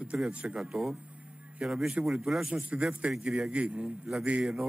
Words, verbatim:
το τρία τοις εκατό και να μπει στη Βουλή τουλάχιστον στη δεύτερη Κυριακή. Mm. Δηλαδή ενώ